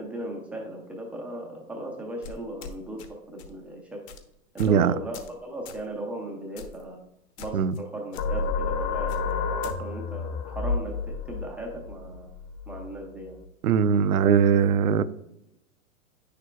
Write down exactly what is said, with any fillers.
الدنيا متسهلة وكده، فخلاص يا باشا يلا ندوس فقرة الشبكة. إنما لو يا لا فخلاص يعني لو هو من بدايتها باصص مم. لحوار الماديات وكده، فلا أصلا أنت حرام إنك ت- تبدأ حياتك مع مع الناس دي يعني. مم. آه،